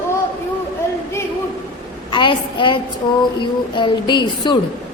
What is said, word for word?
O U L D wood. S H O U L D, sued.